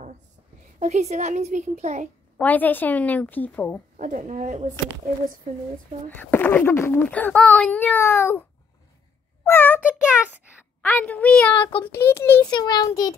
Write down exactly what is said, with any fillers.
Okay, so that means we can play. Why is it showing no people? I don't know. It wasn't. It was for me as well. Oh no! Well, the gas, and we are completely surrounded